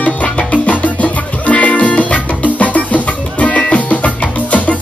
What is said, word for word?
(no speech)